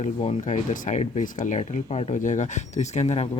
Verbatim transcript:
Bone का इधर side पे इसका लैटरल पार्ट हो जाएगा। तो इसके अंदर आपके